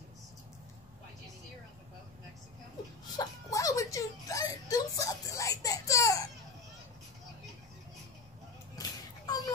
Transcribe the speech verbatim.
Why'd you see her on the boat in Mexico? Why would you try to do something like that to her?